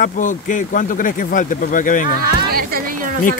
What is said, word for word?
¿Qué, ¿Cuánto crees que falte para que venga? Ah, Mi